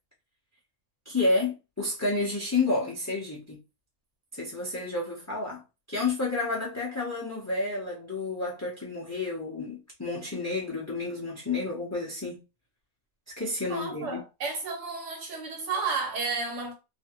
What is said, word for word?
que é Os Cânions de Xingó, em Sergipe. Não sei se você já ouviu falar. Que é onde foi gravada até aquela novela do ator que morreu, Montenegro, Domingos Montenegro, alguma coisa assim. Esqueci o nome dele. Nossa, essa eu não, não tinha ouvido falar. É uma